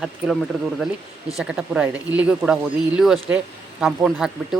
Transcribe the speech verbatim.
ಹತ್ತು ಕಿಲೋಮೀಟರ್ ದೂರದಲ್ಲಿ ಈ ಶಕಟಪುರ ಇದೆ. ಇಲ್ಲಿಗೂ ಕೂಡ ಹೋದ್ವಿ. ಇಲ್ಲಿಯೂ ಅಷ್ಟೇ ಕಾಂಪೌಂಡ್ ಹಾಕಿಬಿಟ್ಟು